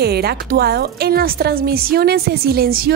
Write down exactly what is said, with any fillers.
Era actuado en las transmisiones se silenció